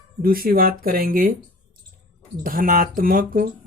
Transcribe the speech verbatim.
दूसरी बात करेंगे धनात्मक